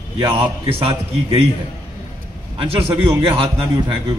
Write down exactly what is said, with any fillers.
या आपके साथ की गई है? आंसर सभी होंगे, हाथ ना भी उठाएं कोई।